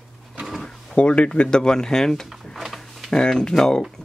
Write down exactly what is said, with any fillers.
hold it with the one hand and now